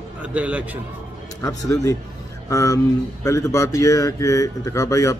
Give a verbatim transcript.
at the election? Absolutely. Um, पहली तो बात यह है कि इंतखाब भाई आप